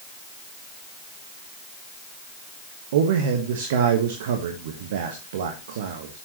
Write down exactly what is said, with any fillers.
Overhead, the sky was covered with vast black clouds.